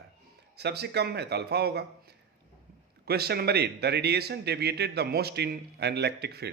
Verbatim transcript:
सबसे कम है तो अल्फा होगा। Question number eight, the radiation deviated the most in an electric field.